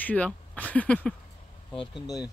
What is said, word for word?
Düşüyor. Farkındayım.